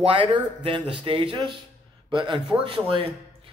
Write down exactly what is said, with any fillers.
wider than the stages, but unfortunately,